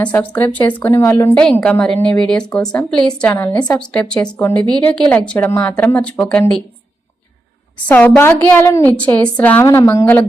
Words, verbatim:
Subscribe చేసుకునే వాళ్ళు ఉంటే ఇంకా మరిన్ని వీడియోస్ కోసం ప్లీజ్ ఛానల్ని సబ్స్క్రైబ్ చేసుకోండి. వీడియోకి లైక్ చేయడం మాత్రం మర్చిపోకండి. సౌభాగ్యాలను ఇచ్చే శ్రావణ మంగళ